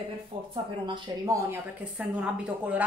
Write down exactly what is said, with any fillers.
per forza per una cerimonia, perché essendo un abito colorato